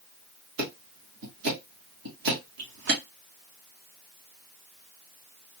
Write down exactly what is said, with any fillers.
(no speech)